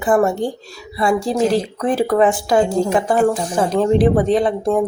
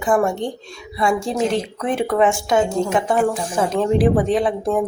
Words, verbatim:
ਦਿਖਾਵਾਂਗੀ। ਹਾਂਜੀ, ਮੇਰੀ ਇੱਕੋ ਹੀ ਰਿਕੁਐਸਟ ਹੈ, ਜੇਕਰ ਤੁਹਾਨੂੰ ਸਾਡੀਆਂ ਵੀਡੀਓ ਵਧੀਆ ਲੱਗਦੀਆਂ